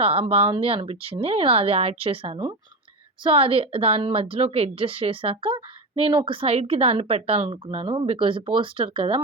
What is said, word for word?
బాగుంది అనిపించింది. నేను అది యాడ్ చేశాను. సో అది దాని మధ్యలోకి అడ్జస్ట్ చేశాక నేను ఒక సైడ్కి దాన్ని పెట్టాలనుకున్నాను. బికాజ్ పోస్టర్ కదా,